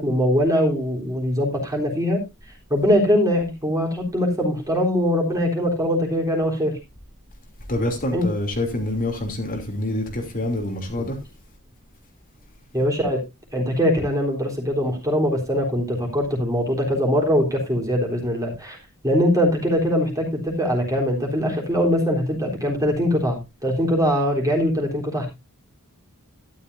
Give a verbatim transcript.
ممولة و- ونظبط حالنا فيها، ربنا يكرمنا يعني، وهتحط مكسب محترم وربنا هيكرمك طالما انت كده كده ناوي خير. طب يا اسطى، انت انت شايف ان ال مية وخمسين الف جنيه دي تكفي يعني للمشروع ده؟ يا باشا انت كده كده هنعمل دراسة جدوى محترمة، بس انا كنت فكرت في الموضوع ده كذا مرة وتكفي وزيادة بإذن الله. لان انت انت كده كده محتاج تتفق على كام. انت في الاخر في الاول مثلا هتبدأ بكام؟ ب ثلاثين قطعة، ثلاثين قطعة رجالي و30 قطعة